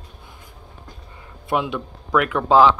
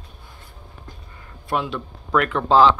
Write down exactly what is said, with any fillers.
from the breaker box.